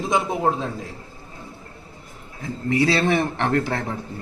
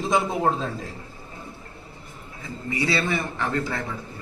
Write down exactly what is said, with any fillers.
ఎందుకు అనుకోకూడదండి? మీరేమీ అభిప్రాయపడుతున్నారు?